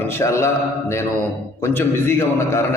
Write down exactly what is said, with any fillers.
ఇన్షాల్లా నేను కొంచెం బిజీగా ఉన్న కారణం